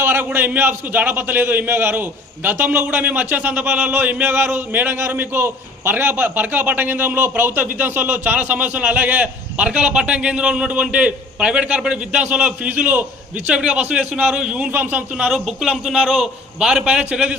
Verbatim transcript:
వరకు కూడా ఎంఏ ఆఫీస్కు జాడపత్తలేదు ఎంఏ గారు. గతంలో కూడా మేము వచ్చే సందర్భాలలో ఎంఏ గారు మేడం గారు మీకు పరకా పరకాల పట్టణ కేంద్రంలో ప్రభుత్వ విద్యాంశాల్లో చాలా సమస్యలు, అలాగే పరకాల పట్టణ కేంద్రంలో ఉన్నటువంటి ప్రైవేట్ కార్పొరేట్ విద్యాంశాల్లో ఫీజులు విచ్చలవిడిగా వసూలు చేస్తున్నారు, యూనిఫామ్స్ అమ్ముతున్నారు, బుక్కులు అమ్ముతున్నారు, వారిపైన చర్య